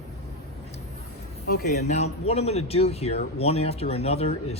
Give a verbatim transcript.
Okay, and now what I'm going to do here, one after another, is